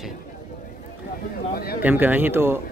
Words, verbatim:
કેમ કે અહીં તો